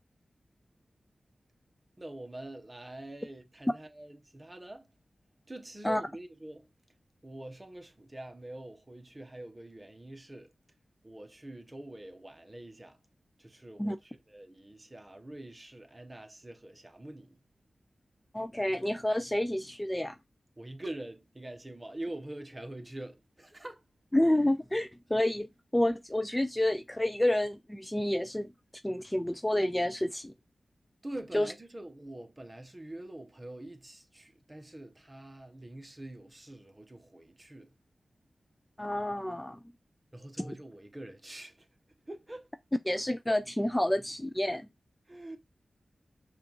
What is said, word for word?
那我们来谈谈其他的。就其实我跟嗯你说，我上个暑假没有回去，还有个原因是，我去周围玩了一下，就是我嗯去了一下瑞士安纳西和霞慕尼。，OK，你和谁一起去的呀？我一个人，你敢信吗？因为我朋友全回去了。可以，我我其实觉得可以一个人旅行也是挺挺不错的一件事情。对，本就是来就是我本来是约了我朋友一起去，但是他临时有事，然后就回去了，啊，然后最后就我一个人去。也是个挺好的体验。